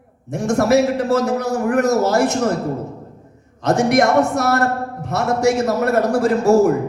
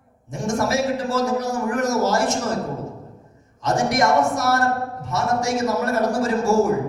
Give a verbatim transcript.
നിങ്ങൾക്ക് സമയം കിട്ടുമ്പോൾ നിങ്ങളത് മുഴുവൻ വായിച്ചു നോക്കിക്കോളൂ. അതിൻ്റെ അവസാന ഭാഗത്തേക്ക് നമ്മൾ കടന്നു വരുമ്പോൾ